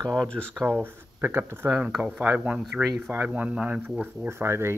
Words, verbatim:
call, just call, pick up the phone and call five one three, five one nine, four four five eight.